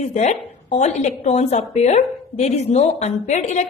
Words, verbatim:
is that all electrons are paired. There is no unpaired electron.